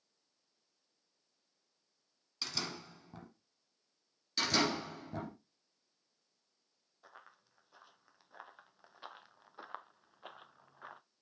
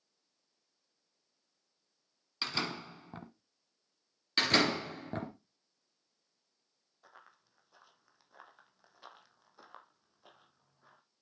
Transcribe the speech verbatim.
(no speech)